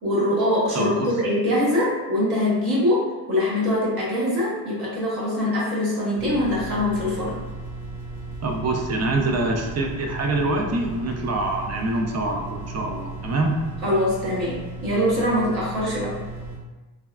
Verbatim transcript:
والرقاق شوربته بقت جاهزة وانت هتجيبه ولحمته هتبقى جاهزة، يبقى كده خلاص هنقفل الصينيتين وهندخلهم في الفرن. طب بصي انا هنزل اشتري الحاجه دلوقتي ونطلع نعملهم سوا على طول ان شاء الله. تمام خلاص تمام، يلا بسرعة ما تتأخرش بقى.